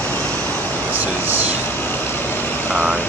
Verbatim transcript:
This is uh,